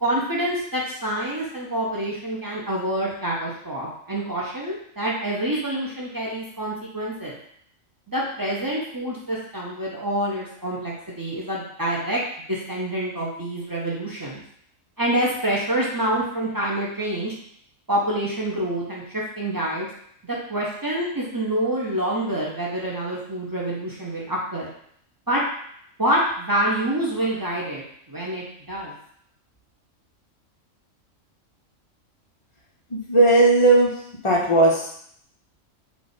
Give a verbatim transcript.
confidence that science and cooperation can avert catastrophe, and caution that every solution carries consequences. The present food system, with all its complexity, is a direct descendant of these revolutions. And as pressures mount from climate change, population growth, and shifting diets, the question is no longer whether another food revolution will occur, but what values will guide it when it does. Well, that was